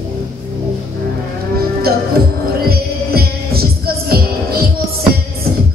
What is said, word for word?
Do góry